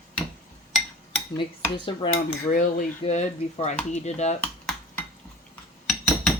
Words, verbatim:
Mix this around really good before I heat it up.